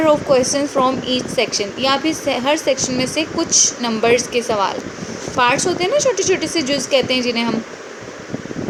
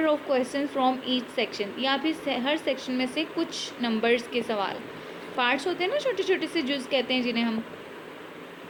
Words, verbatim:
Of question from each section, या फिर हर section में से कुछ नंबर्स के सवाल। पार्ट्स होते हैं ना छोटे छोटे से जुज कहते हैं जिन्हें हम,